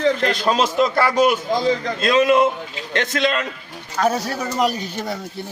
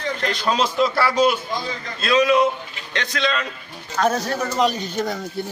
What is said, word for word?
এই সমস্ত কাগজ ইউনো এসিল্যান্ড আর এসিল্যান্ড মালিক হিসেবে আমি কিনে